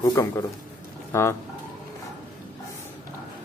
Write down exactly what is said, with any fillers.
हुक्म करो। हाँ